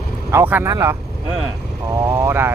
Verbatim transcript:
เอาคันนั้นเหรอเอออ๋อได้